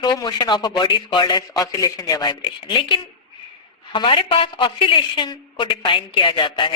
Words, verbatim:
Slow motion of a body is called as oscillation या vibration. लेकिन हमारे पास oscillation को डिफाइन किया जाता है